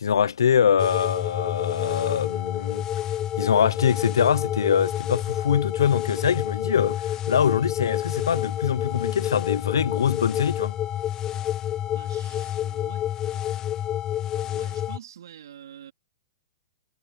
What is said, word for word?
qu'ils ont racheté, euh, ils ont racheté, et cetera. C'était euh, c'était pas foufou et tout, tu vois. Donc euh, c'est vrai que je me dis, euh, là aujourd'hui, c'est, est-ce que c'est pas de plus en plus compliqué de faire des vraies grosses bonnes séries, tu vois? Bah, je- ouais. Ouais, je pense, ouais. euh,